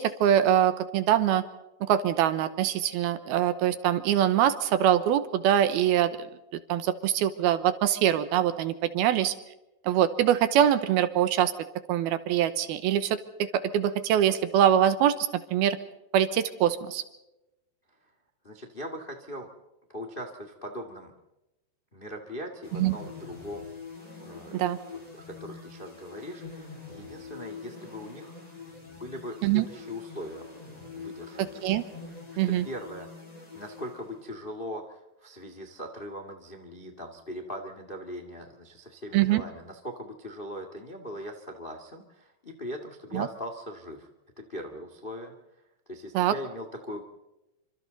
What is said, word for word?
такой, э, как недавно, ну как недавно относительно, э, то есть там Илон Маск собрал группу, да, и э, там запустил туда в атмосферу, да, вот они поднялись. Вот. Ты бы хотел, например, поучаствовать в таком мероприятии? Или все-таки ты, х- ты бы хотел, если была бы возможность, например, полететь в космос? Значит, я бы хотел поучаствовать в подобном мероприятии, в Мгм. одном, в другом, э, Да. вот о которых ты сейчас говоришь. Единственное, если бы у них были бы Мгм. следующие условия выдержаны. Какие? Это Мгм. первое, насколько бы тяжело в связи с отрывом от земли, там, с перепадами давления, значит, со всеми Мгм. делами, насколько бы тяжело это не было, я согласен, и при этом, чтобы я Так. остался жив. Это первое условие. То есть, если бы Так. я имел такую